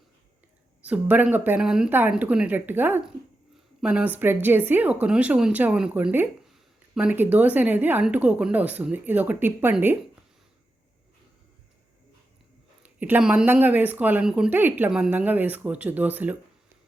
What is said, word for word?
శుభ్రంగా పెనం అంతా అంటుకునేటట్టుగా మనం స్ప్రెడ్ చేసి ఒక నిమిషం ఉంచామనుకోండి, మనకి దోశ అనేది అంటుకోకుండా వస్తుంది. ఇది ఒక టిప్ అండి. ఇట్లా మందంగా వేసుకోవాలనుకుంటే ఇట్లా మందంగా వేసుకోవచ్చు దోశలు.